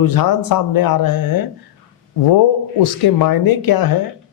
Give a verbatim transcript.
रुझान सामने आ रहे हैं वो उसके मायने क्या है